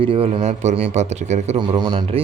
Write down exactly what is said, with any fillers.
வீடியோவில் நேரம் பொறுமையாக பார்த்துட்டு இருக்கிறதுக்கு ரொம்ப ரொம்ப நன்றி.